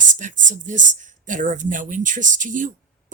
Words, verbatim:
aspects of this that are of no interest to you.